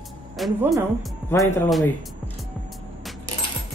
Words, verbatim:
Eu não vou, não. Vai entrar logo aí.